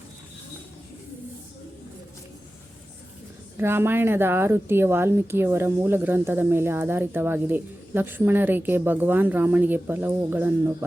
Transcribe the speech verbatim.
ರಾಮಾಯಣದ ಆವೃತ್ತಿಯ ವಾಲ್ಮೀಕಿಯವರ ಮೂಲ ಗ್ರಂಥದ ಮೇಲೆ ಆಧಾರಿತವಾಗಿದೆ. ಲಕ್ಷ್ಮಣ ರೇಖೆ ಭಗವಾನ್ ರಾಮನಿಗೆ ಫಲಗಳನ್ನು